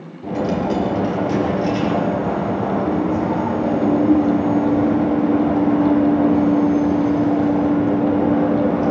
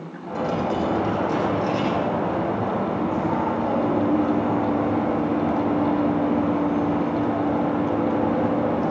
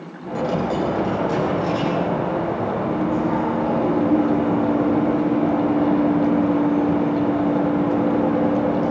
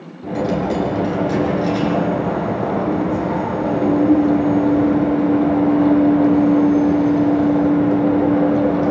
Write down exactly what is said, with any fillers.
(no speech)